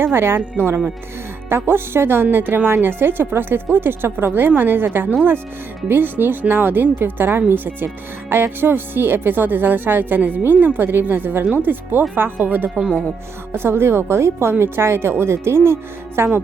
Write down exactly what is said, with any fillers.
Це варіант норми. Також щодо нетримання сечі, прослідкуйте, щоб проблема не затягнулась більш ніж на один-півтора місяці. А якщо всі епізоди залишаються незмінним, потрібно звернутися по фахову допомогу, особливо коли помічаєте у дитини саме